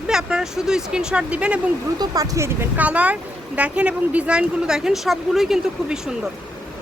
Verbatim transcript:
আপনারা শুধু স্ক্রিনশট দিবেন এবং দ্রুত পাঠিয়ে দিবেন। কালার দেখেন এবং ডিজাইনগুলো দেখেন, সবগুলোই কিন্তু খুবই সুন্দর।